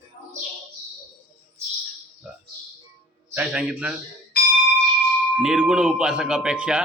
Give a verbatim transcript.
काय सांगितलं? निर्गुण उपासकापेक्षा